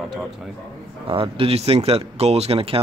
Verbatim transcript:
on top tonight. Uh, did you think that goal was going to count?